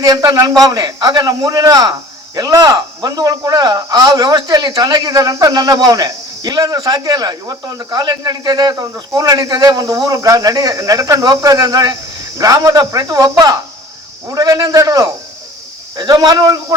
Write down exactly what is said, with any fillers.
ಅಂತ ನನ್ನ ಭಾವನೆ. ಆಗ ನಮ್ಮೂರಿನ ಎಲ್ಲ ಬಂಧುಗಳು ಕೂಡ ಆ ವ್ಯವಸ್ಥೆಯಲ್ಲಿ ಚೆನ್ನಾಗಿದ್ದಾರೆ ಅಂತ ನನ್ನ ಭಾವನೆ. ಇಲ್ಲಾಂದ್ರೆ ಸಾಧ್ಯ ಇಲ್ಲ. ಇವತ್ತು ಒಂದು ಕಾಲೇಜ್ ನಡೀತಿದೆ ಅಥವಾ ಒಂದು ಸ್ಕೂಲ್ ನಡೀತಿದೆ, ಒಂದು ಊರು ನಡಿ ನಡ್ಕೊಂಡು ಹೋಗ್ತಾ ಇದೆ ಅಂದರೆ ಗ್ರಾಮದ ಪ್ರತಿ ಒಬ್ಬ ಹುಡುಗನಿಂದ ಹಿಡಿದು ಯಜಮಾನರಿಗೂ ಕೂಡ